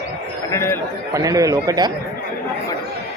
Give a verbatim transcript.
పన్నెండు వేలు పన్నెండు వేలు ఒకటా?